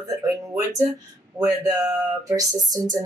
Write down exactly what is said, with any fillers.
in wood with uh, persistent and